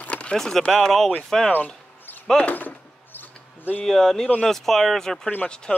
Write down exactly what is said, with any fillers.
This is about all we found. But the uh, needle nose pliers are pretty much toast.